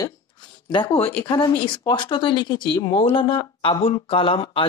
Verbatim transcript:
দেখো এখানে আমি স্পষ্টতই লিখেছি মৌলানা আবুল কালাম